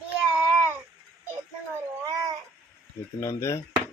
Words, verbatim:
எடுத்துன்னு வந்து